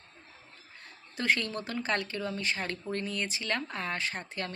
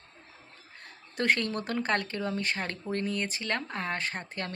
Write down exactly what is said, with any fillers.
তো সেই মতন কালকেরও আমি শাড়ি পরে নিয়েছিলাম, আর সাথে আমি